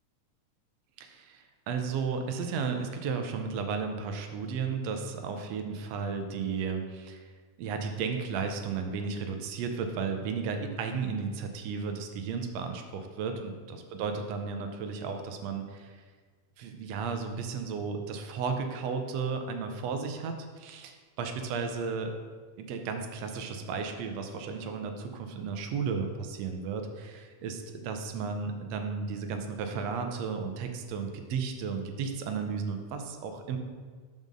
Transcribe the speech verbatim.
Also, es ist ja es gibt ja auch schon mittlerweile 'n paar Studien, dass auf jeden Fall die ja, die Denkleistung ein wenig reduziert wird, weil weniger E Eigeninitiative des Gehirns beansprucht wird. Und das bedeutet dann ja natürlich auch, dass man w ja, so 'n bisschen so das Vorgekaute einmal vor sich hat. Beispielsweise g ganz klassisches Beispiel, was wahrscheinlich auch in der Zukunft in der Schule passieren wird, ist, dass man dann diese ganzen Referate und Texte und Gedichte und Gedichtsanalysen und was auch im